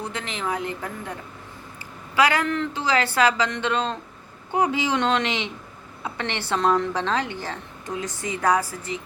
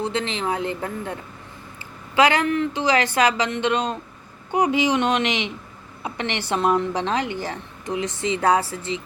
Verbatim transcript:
कूदने वाले बंदर। परंतु ऐसा बंदरों को भी उन्होंने अपने समान बना लिया। तुलसीदास जी